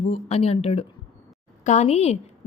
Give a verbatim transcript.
అని అంటాడు. కానీ